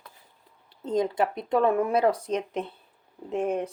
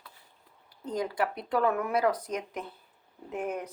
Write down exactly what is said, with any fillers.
y el capítulo número siete de